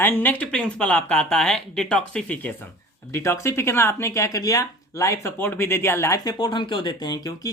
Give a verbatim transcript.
And next principle आपका आता है डिटॉक्सिफिकेशन। डिटॉक्सिफिकेशन आपने क्या कर लिया, लाइफ सपोर्ट भी दे दिया। लाइफ सपोर्ट हम क्यों देते हैं, क्योंकि